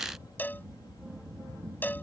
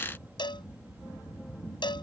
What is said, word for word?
(no speech)